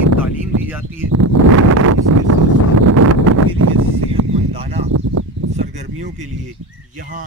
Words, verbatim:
की तालीम दी जाती है। इसके साथ साथ उनके लिए सेहतमंदाना सरगर्मियों के लिए यहाँ